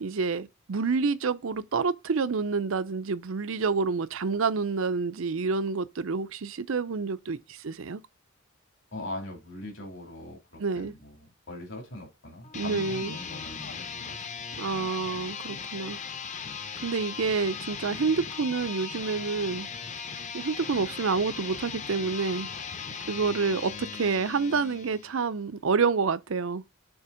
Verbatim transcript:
이제 물리적으로 떨어뜨려 놓는다든지 물리적으로 뭐 잠가 놓는다든지 이런 것들을 혹시 시도해 본 적도 있으세요? 어 아니요. 물리적으로 그렇게 네. 뭐 멀리 떨어뜨려 놓거나 잠가 네. 놓는 거는 안 해 본 것 같습니다. 아 그렇구나. 근데 이게 진짜 핸드폰은 요즘에는 핸드폰 없으면 아무것도 못 하기 때문에 그거를 어떻게 한다는 게 참 어려운 것 같아요.